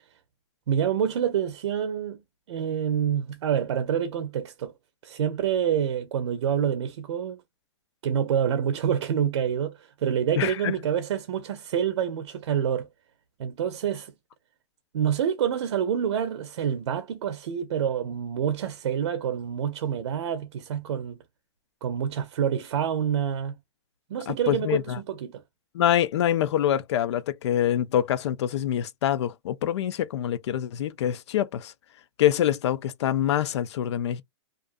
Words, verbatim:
Me llama mucho la atención, em, a ver, para entrar en contexto, siempre cuando yo hablo de México, que no puedo hablar mucho porque nunca he ido, pero la idea que tengo en mi cabeza es mucha selva y mucho calor. Entonces, no sé si conoces algún lugar selvático así, pero mucha selva, con mucha humedad, quizás con, con mucha flora y fauna. No sé, Ah, quiero que pues me cuentes un mira, poquito. no hay, no hay mejor lugar que hablarte que en todo caso entonces mi estado o provincia, como le quieras decir, que es Chiapas, que es el estado que está más al sur de México.